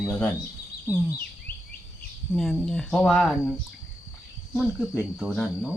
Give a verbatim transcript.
ว่าซั่นอืมแม่นจ้ะเพราะว่ามันคือเป็นตัวนั้นเนาะ